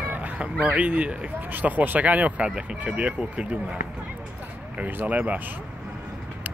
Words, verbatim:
ماعیدی شتە خۆشەکانی ئەو کات دەکەن کە بەیەکەوە کردومان ئەویش دەڵێ باش